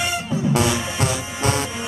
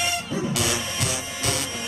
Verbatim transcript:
(no speech)